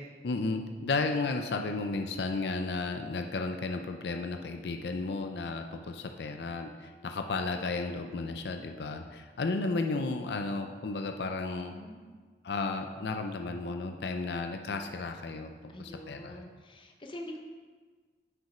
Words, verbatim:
Mm, dahil nga nasabi mo minsan nga na nagkaroon kayo ng problema ng kaibigan mo na tungkol sa pera, nakapalagayang loob mo na siya, 'di ba? Ano naman yung ano, kumbaga parang, ah, naramdaman mo nung time na nagkasira kayo tungkol sa pera? Ayun. Kasi hindi